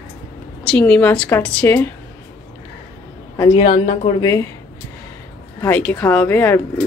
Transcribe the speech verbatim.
চিংড়ি মাছ কাটছে, আজকে রান্না করবে, ভাইকে খাওয়াবে আর